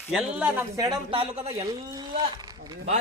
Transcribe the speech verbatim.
ಎಲ್ಲ ನಮ್ಮ ಸೇಡಂ ತಾಲೂಕದ ಎಲ್ಲ